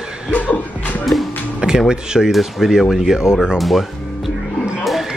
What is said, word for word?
I can't wait to show you this video when you get older, homeboy.